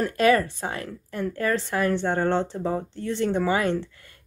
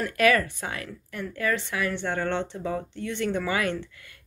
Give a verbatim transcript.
an air sign, and air signs are a lot about using the mind,